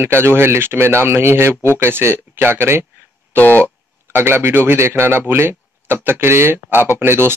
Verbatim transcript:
इनका जो है लिस्ट में नाम नहीं है वो कैसे क्या करें। तो अगला वीडियो भी देखना ना भूलें। तब तक के लिए आप अपने दोस्त